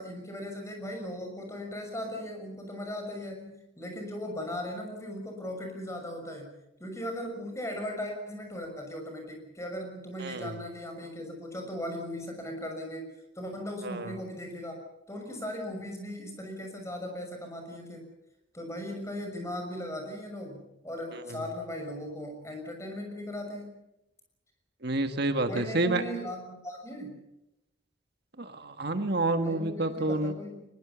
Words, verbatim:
इनकी वजह से देख भाई लोगों को तो इंटरेस्ट आता ही है, उनको तो मज़ा आता ही है, लेकिन जो वो बना रहे हैं ना मूवी उनको प्रॉफिट भी ज़्यादा होता है, क्योंकि अगर उनके एडवर्टाइजमेंट हो जाती है ऑटोमेटिक कि अगर तुम्हें नहीं जानना है कि यहाँ पे कैसे पूछो तो वाली मूवी से कनेक्ट कर देंगे तो बंदा उस मूवी को भी देखेगा। तो उनकी सारी मूवीज़ भी इस तरीके से ज़्यादा पैसा कमाती हैं फिर। तो भाई इनका ये दिमाग भी लगाते हैं ये लोग और साथ में भाई लोगों को एंटरटेनमेंट भी कराते हैं। नहीं सही बात है, सेम है। हाँ और मूवी का तो